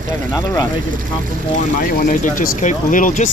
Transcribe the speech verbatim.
Having another run. You need to pump them more, mate. You want to just keep a little, just